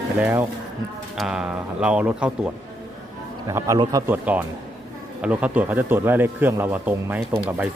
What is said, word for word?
ไปแล้วเราเอารถเข้าตรวจนะครับเอารถเข้าตรวจก่อนเอารถเข้าตรวจเขาจะตรวจว่าเลขเครื่องเราตรงไหมตรงกับใบ